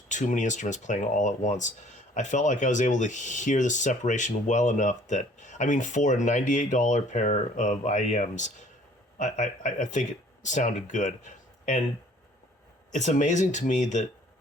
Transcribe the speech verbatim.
too many instruments playing all at once. I felt like I was able to hear the separation well enough that, I mean, for a ninety-eight dollars pair of I E Ms, I, I, I think it sounded good. And it's amazing to me that